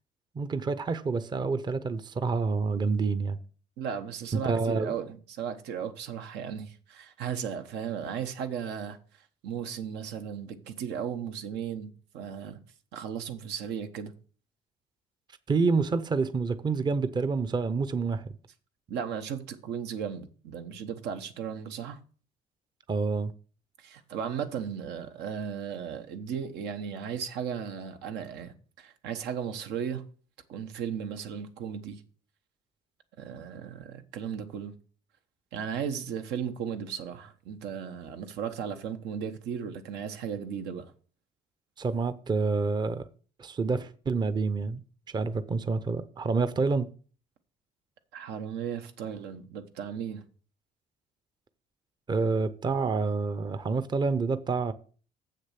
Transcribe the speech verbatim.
ممكن شوية حشو، بس أول ثلاثة الصراحة جامدين يعني. لا بس أنت سبعة كتير أوي، سبعة كتير أوي بصراحة يعني. هذا فاهم، أنا عايز حاجة موسم مثلا بالكتير أوي، موسمين فأخلصهم في السريع كده. في مسلسل اسمه ذا كوينز جامب تقريبا مس- موسم واحد. لا ما أنا شفت كوينز جامب ده، مش ده بتاع الشطرنج صح؟ اه. طب عامة آه، اديني يعني، عايز حاجة، أنا عايز حاجة مصرية تكون فيلم مثلا كوميدي، آه، الكلام ده كله. يعني عايز فيلم كوميدي بصراحة. انت، انا اتفرجت على افلام كوميدية كتير، ولكن عايز حاجة جديدة بقى. سمعت آه، بس ده فيلم قديم يعني، مش عارف أكون سمعت ولا لأ. حرامية في تايلاند. حرامية في تايلاند ده بتاع مين؟ آه، بتاع آه، حرامية في تايلاند ده بتاع